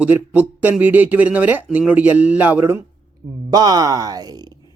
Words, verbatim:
പുതിയൊരു പുത്തൻ വീഡിയോ ആയിട്ട് വരുന്നവരെ നിങ്ങളോട് എല്ലാവരോടും ബൈ.